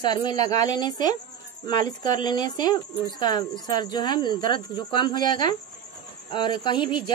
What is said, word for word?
Sir में लगा लेने से, मालिश कर लेने से उसका सर जो है दर्द जो कम हो जाएगा। और कहीं भी